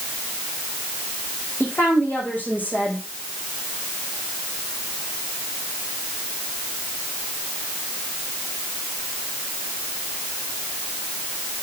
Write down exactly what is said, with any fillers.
He found the others and said,